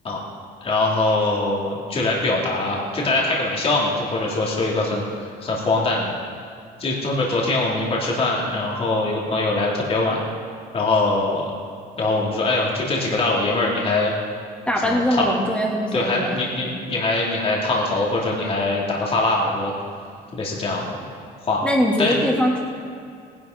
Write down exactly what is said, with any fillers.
啊，然后就来表达，就大家开个玩笑嘛，就或者说说一个很很荒诞的，就这么昨天我们一块儿吃饭，然后有个朋友来的特别晚，然后然后我们说，哎呀，就这几个大老爷们儿，你还打扮的这么隆重也无对，还所谓吧？你你你还你还烫个头，或者你还打个发蜡，我类似这样的话，那你觉但是得对方